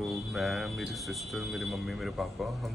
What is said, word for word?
तो मैं, मेरी सिस्टर, मेरी मम्मी, मेरे पापा, हम